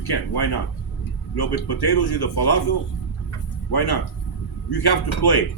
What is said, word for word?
Can, why not? A little bit potatoes, either falafel, why not? You have to play.